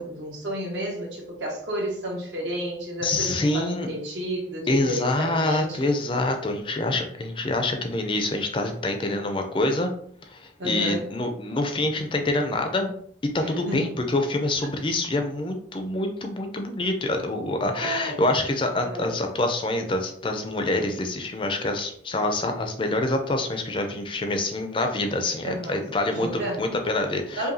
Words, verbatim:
De um sonho mesmo, tipo, que as cores são diferentes, as coisas não fazem Sim, sentido, tipo, exato, inicialmente? exato. A gente acha, a gente acha que no início a gente tá, tá entendendo uma coisa e Aham. no, no fim a gente não tá entendendo nada. E tá tudo bem, porque o filme é sobre isso e é muito, muito, muito bonito. Eu, a- eu acho que as, a- as atuações das, das mulheres desse filme, eu acho que as, são as, as melhores atuações que eu já vi em filme assim na vida, assim. É, é- Aham. vale muito, muito a pena ver. Então